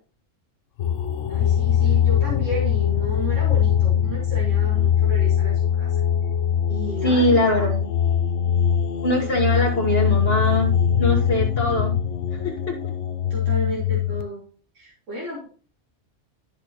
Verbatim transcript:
Ay, sí, sí, yo también, y no, no era bonito. Uno extrañaba mucho regresar a su casa. Y, Sí, ay, la verdad. Uno extrañaba la comida de mamá, no sé, todo. totalmente todo. Bueno,